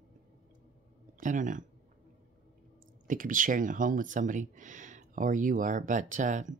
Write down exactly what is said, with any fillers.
I don't know. They could be sharing a home with somebody, or you are, but uh,